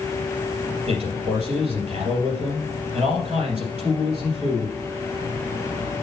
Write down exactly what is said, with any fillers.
They took horses and cattle with them, and all kinds of tools and food.